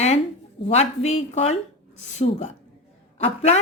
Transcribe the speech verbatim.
and what we call sugar. A plant